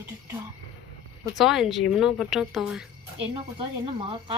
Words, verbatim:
Bột gió anh gì mà nó bột cho to à? Em nó có gió gì nó mở